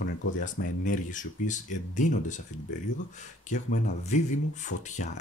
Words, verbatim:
χρονικό διάστημα ενέργειες οι οποίες εντείνονται σε αυτή την περίοδο και έχουμε ένα δίδυμο φωτιά,